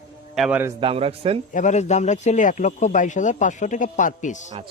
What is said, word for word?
Average দাম রাখছেন? Average দাম রাখছিল এক লক্ষ বাইশ হাজার পাঁচশো টাকা পার পিস।